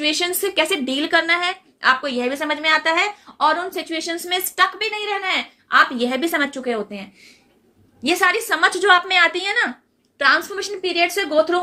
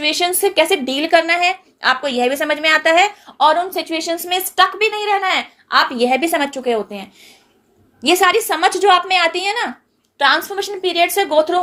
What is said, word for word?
Situationship कैसे deal करना है आपको यह भी समझ में आता है, और उन सिचुएशंस में स्टक भी नहीं रहना है, आप यह भी समझ चुके होते हैं। ये सारी समझ जो आप में आती है ना, ट्रांसफॉर्मेशन पीरियड से गो थ्रू